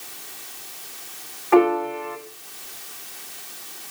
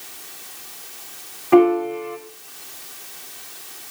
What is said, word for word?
(no speech)